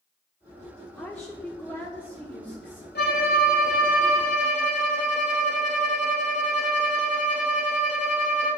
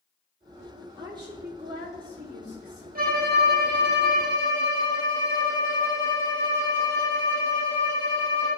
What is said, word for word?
I should be glad to see you succeed.